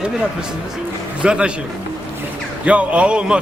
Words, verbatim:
Ne yapıyorsunuz? Güzel taşı. Ya ağa olmaz.